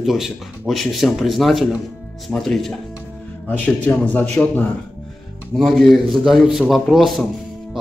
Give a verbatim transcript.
Видосик. Очень всем признателен. Смотрите. Вообще тема зачетная. Многие задаются вопросом,